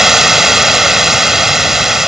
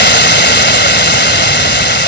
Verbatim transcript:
(no speech)